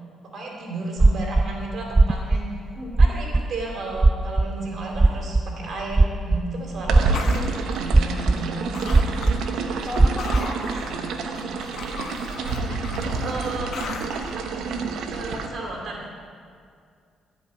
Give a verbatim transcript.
pokoknya tidur sembarangan gitu lah tempatnya. Kan ribet ya kalau kalau cleansing oil kan harus pakai air, itu masalah.